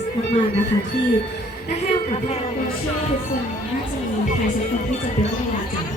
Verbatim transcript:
มากๆนะคะที่ได้ให้โอกาสพวกเราเชื่อทุกคนน่าจะมีใครสักคนที่จะเป็นผู้อาจารย์